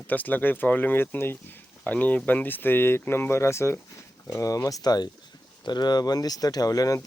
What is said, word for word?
तसला काही प्रॉब्लेम येत नाही आणि बंदिस्त एक नंबर असं मस्त आहे. तर बंदिस्त ठेवल्यानंतर